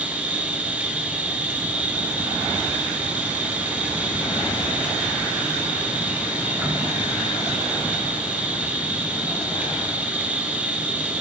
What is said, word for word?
(no speech)